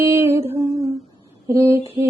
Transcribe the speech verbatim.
রেখে